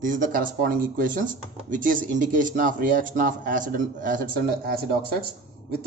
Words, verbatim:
This is the corresponding equations, which is indication of reaction of acid and acids and acid oxides with